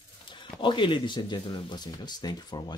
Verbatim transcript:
Okay, ladies and gentlemen, boys and girls, thank you for watching.